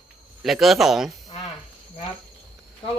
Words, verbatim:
เลเกอร์สองอ่านะครับ